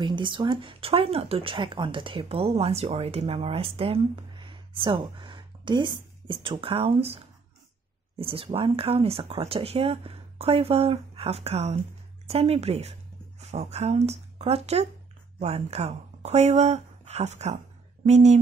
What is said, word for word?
Doing this one, try not to check on the table once you already memorized them. So this is two counts, this is one count, is a crochet here, quiver, half count, semi-brief, four counts, crochet, one count, quiver, half count, minim,